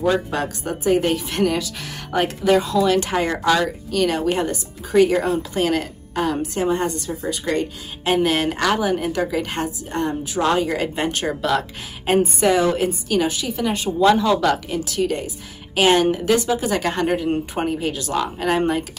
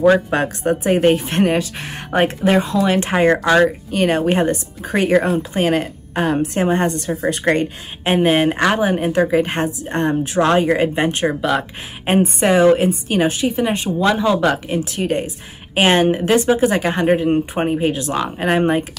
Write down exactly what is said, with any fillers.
workbooks. Let's say they finish like their whole entire art, you know, we have this create your own planet. Um, Samuel has this for first grade, and then Adeline in third grade has um, draw your adventure book. And so, in, you know, she finished one whole book in two days. And this book is like one hundred twenty pages long. And I'm like,